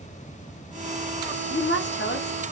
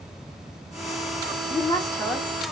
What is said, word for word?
You must hurt.